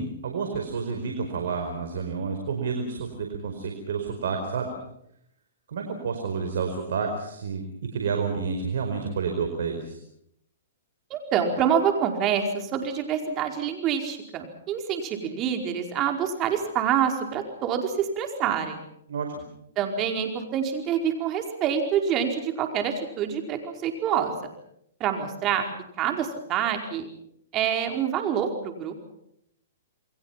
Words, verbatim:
Algumas pessoas evitam falar nas reuniões por medo de sofrer preconceito pelo sotaque, sabe? Como é que eu posso valorizar os sotaques e, e criar um ambiente realmente acolhedor para eles? Então, promova conversas sobre diversidade linguística e incentive líderes a buscar espaço para todos se expressarem. Ótimo. Também é importante intervir com respeito diante de qualquer atitude preconceituosa, para mostrar que cada sotaque é um valor para o grupo.